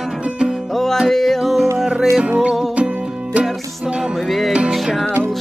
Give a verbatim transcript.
ловил рыбу, перстом венчал